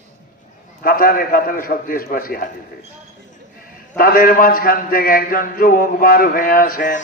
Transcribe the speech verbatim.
কাতারে কাতারে সব দেশবাসী হাজির হয়েছে। তাদের মাঝখান থেকে একজন যুবক বার হয়ে আসেন।